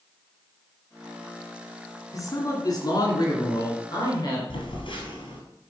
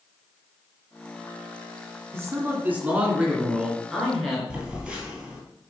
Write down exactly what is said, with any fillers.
To sum up this long rigmarole, I have